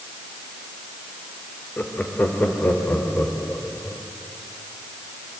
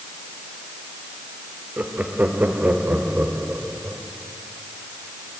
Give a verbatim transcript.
(no speech)